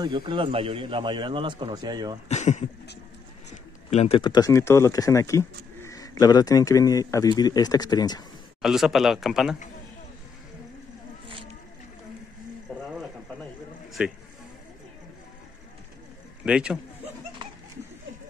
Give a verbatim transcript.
Yo creo que la mayoría, la mayoría no las conocía yo. La interpretación y todo lo que hacen aquí, la verdad tienen que venir a vivir esta experiencia. ¿Alusa para la campana? Cerraron la campana ahí, ¿verdad? Sí. De hecho.